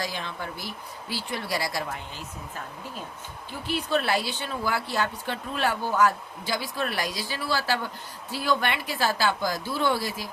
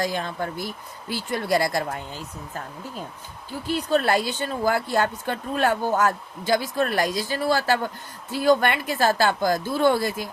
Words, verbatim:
यहाँ पर भी रिचुअल वगैरह करवाए हैं इस इंसान को, ठीक है, क्योंकि इसको रियलाइजेशन हुआ कि आप इसका ट्रू लव, वो जब इसको रियलाइजेशन हुआ तब थ्री ऑफ वैंड के साथ आप दूर हो गए थे।